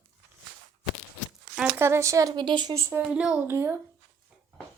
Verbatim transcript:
Arkadaşlar bir de şu şöyle oluyor.